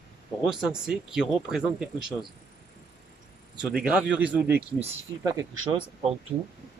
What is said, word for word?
recensés qui représentent quelque chose. Sur des gravures isolées qui ne signifient pas quelque chose, en tout,